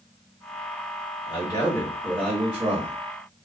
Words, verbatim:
I doubt it, but I will try.